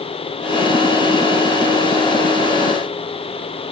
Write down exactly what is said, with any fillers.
(no speech)